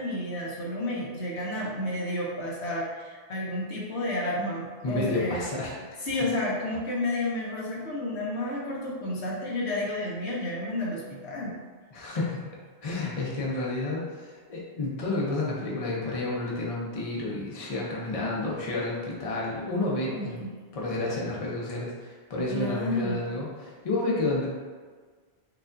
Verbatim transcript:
En mi vida solo me llegan a medio pasar algún tipo de arma, Medio donde pasar. sí, o sea, como que medio me roza con un arma cortopunzante, y yo ya digo: "Dios mío, llévenme al hospital". Es que en realidad, eh, todo lo que pasa en la película, que por ahí a uno le tiran un tiro y llega caminando, llega al hospital, uno ve, en- por desgracia, en las redes sociales, por ahí suelen haber Claro. mirado algo, y vos ves que donde